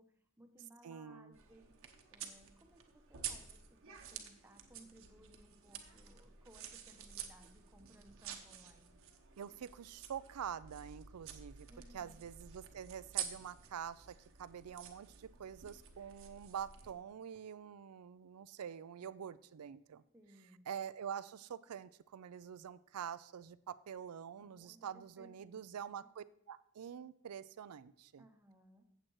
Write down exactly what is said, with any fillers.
muita embalagem. É, como é que você faz para tentar contribuir um pouco com a sustentabilidade comprando tanto online? Eu fico chocada, inclusive, porque às Uhum. vezes você recebe uma caixa que caberia um monte de coisas com um batom e um, não sei, um iogurte dentro. Sim, Eh, eu acho chocante como eles usam caixas de papelão nos muito Estados Unidos, é desperdício. uma coisa impressionante. Aham.